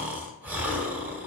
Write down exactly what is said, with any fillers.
(no speech)